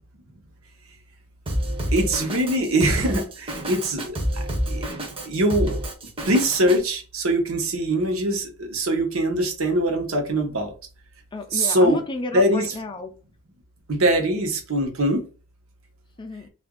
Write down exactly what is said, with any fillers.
It's really it's you please search so you can see images so you can understand what I'm talking about. Oh, yeah, I'm So looking it up there right is now. there is Pum Pum.